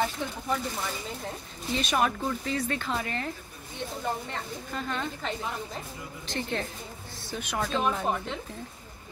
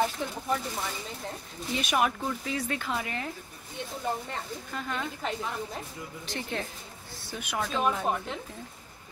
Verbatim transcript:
आजकल बहुत डिमांड में है। ये शॉर्ट कुर्तीज़ दिखा रहे हैं, ये तो लॉन्ग में आ गई। हाँ हाँ दिखाई दे रही हूँ मैं। ठीक है, सो शॉर्ट वाले देखते हैं।